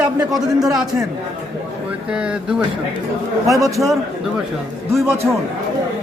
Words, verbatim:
আপনি কতদিন ধরে আছেন? দুই বছর। কয় বছর? দুই বছর। দুই বছর।